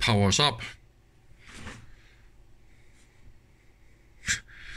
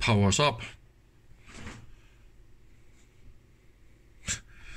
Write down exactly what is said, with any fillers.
powers up.